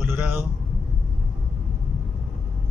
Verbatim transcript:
Colorado.